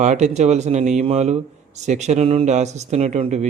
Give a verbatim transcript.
పాటించవలసిన నియమాలు, శిక్షణ నుండి ఆశిస్తున్నటువంటి